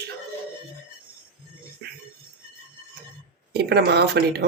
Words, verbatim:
இப்போ நம்ம ஆஃப் பண்ணிட்டோம்.